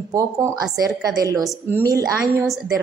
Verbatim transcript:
poco acerca de los mil años de